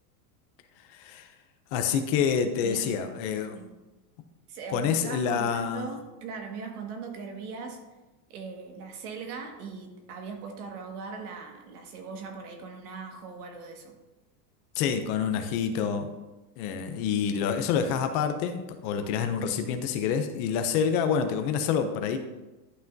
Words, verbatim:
Así que te Bien. decía, eh, Se- Me pones ibas la... contando, claro, me ibas contando que hervías eh, la selga y habías puesto a rehogar la, la cebolla por ahí con un ajo o algo de eso. Sí, con un ajito. Eh, y lo- eso lo dejas aparte o lo tiras en un recipiente si querés. Y la selga, bueno, te conviene hacerlo por ahí.